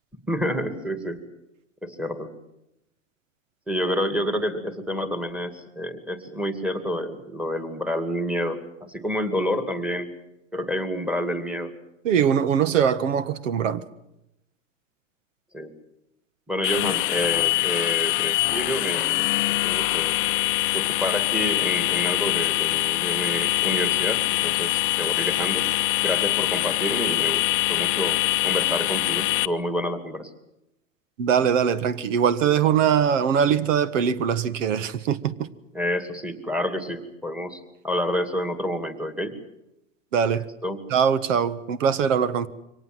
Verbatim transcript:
Sí, sí, es cierto. Sí, yo creo, yo creo que ese tema también es, eh, es muy cierto, el- lo del umbral del miedo. Así como el dolor también, creo que hay un umbral del miedo. Sí, uno, uno se va como acostumbrando. Sí. Bueno, Johan, eh, te, te despido, me, me tengo que, que ocupar aquí en, en algo de, de mi, de mi universidad, entonces te voy dejando. Gracias por compartirme y me gustó mucho conversar contigo. Estuvo muy buena la conversa. Dale, dale, tranqui. Igual te dejo una, una lista de películas si quieres. Eso sí, claro que sí. Podemos hablar de eso en otro momento, ¿ok? Dale. Listo. Chao, chao. Un placer hablar contigo.